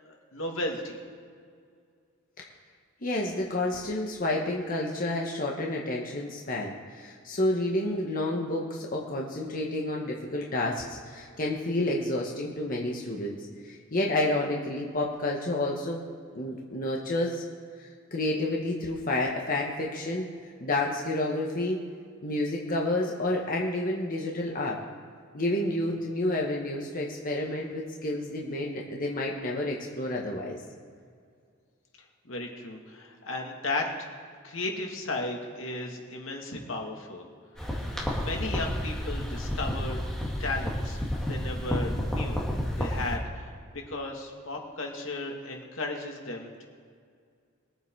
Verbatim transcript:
Yes, the constant swiping culture has shortened attention span. So reading long books or concentrating on difficult tasks can feel exhausting to many students. Yet ironically, pop culture also n- nurtures creativity through fi- fan fiction, dance choreography, music covers, or and even digital art, giving youth new avenues to experiment with skills they may ne- they might never explore otherwise. Very true. And that creative side is immensely powerful. Many young people discover talents they never knew they had because pop culture encourages them to.